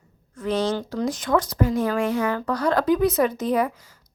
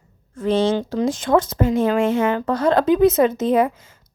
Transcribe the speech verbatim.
wing, तुमने shorts पहने हुए हैं, बाहर अभी भी सर्दी है,